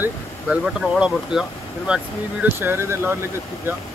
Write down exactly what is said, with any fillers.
Bell button all അമർത്തുക. പിന്നെ maximum ഈ വീഡിയോ ഷെയർ ചെയ്ത് എല്ലാവരിലേക്ക് എത്തിക്കുക.